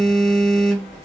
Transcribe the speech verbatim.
(no speech)